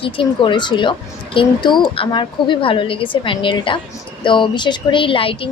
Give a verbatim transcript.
কী theme করেছিল, কিন্তু আমার খুবই ভালো লেগেছে প্যান্ডেলটা। তো বিশেষ করে এই লাইটিং